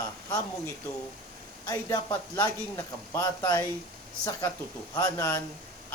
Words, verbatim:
hamong ito ay dapat laging nakabatay sa katotohanan